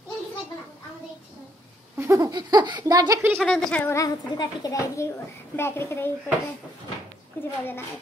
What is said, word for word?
দরজা খুলে সাধারণত ওরা হচ্ছে জুতা ফিকে দেয়, ব্যাগ রেখে দেয়, খুঁজে পাওয়া যায় না।